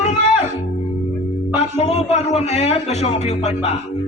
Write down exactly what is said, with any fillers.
At mauban ang air, kasyong piyong panba.